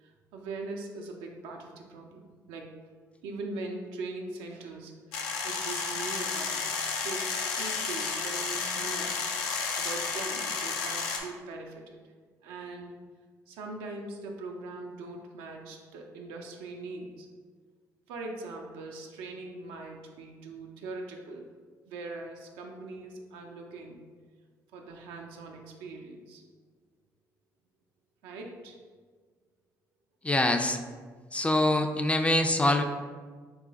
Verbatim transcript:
Awareness is a big part of the problem. Like, even when training centers exist nearby, so people don't know about them, they actually benefited. And sometimes the program don't match the industry needs. For example, training might be too theoretical, whereas companies are looking for the hands-on experience, right? Yes. So in a way, solve